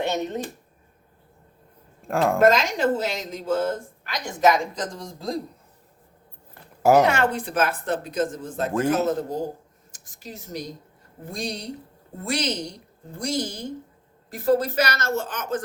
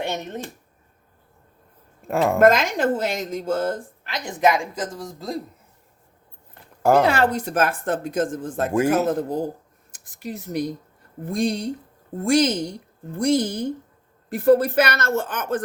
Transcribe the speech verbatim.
Annie Lee. Oh. But I didn't know who Annie Lee was. I just got it because it was blue. Oh. You know how we used to buy stuff because it was like we? the color of the wool? Excuse me. We, we, we, before we found out what art was